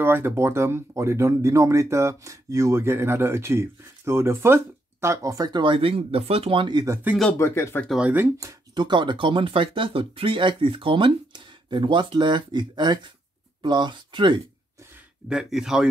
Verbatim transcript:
the bottom or the denominator, you will get another achieve. So the first type of factorizing, the first one is the single bracket factorizing. Took out the common factor, so three x is common. Then what's left is x plus three. That is how you